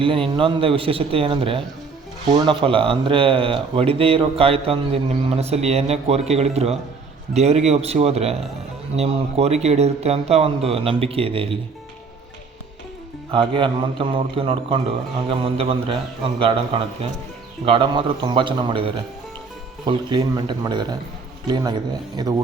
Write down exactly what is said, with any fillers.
ಇಲ್ಲಿನ ಇನ್ನೊಂದು ವಿಶೇಷತೆ ಏನಂದರೆ ಪೂರ್ಣಫಲ, ಅಂದರೆ ಒಡಿದೇ ಇರೋ ಕಾಯಿ ತಂದು ನಿಮ್ಮ ಮನಸ್ಸಲ್ಲಿ ಏನೇ ಕೋರಿಕೆಗಳಿದ್ರೂ ದೇವರಿಗೆ ಒಪ್ಪಿಸಿ ಹೋದರೆ ನಿಮ್ಮ ಕೋರಿಕೆ ಈಡೇರುತ್ತೆ ಅಂತ ಒಂದು ನಂಬಿಕೆ ಇದೆ ಇಲ್ಲಿ. ಹಾಗೆ ಹನುಮಂತ ಮೂರ್ತಿ ನೋಡಿಕೊಂಡು ಹಾಗೆ ಮುಂದೆ ಬಂದರೆ ಒಂದು ಗಾರ್ಡನ್ ಕಾಣುತ್ತೆ. ಗಾರ್ಡನ್ ಮಾತ್ರ ತುಂಬ ಚೆನ್ನಾಗಿ ಮಾಡಿದ್ದಾರೆ, ಫುಲ್ ಕ್ಲೀನ್ ಮೇಂಟೈನ್ ಮಾಡಿದ್ದಾರೆ, ಕ್ಲೀನಾಗಿದೆ. ಇದು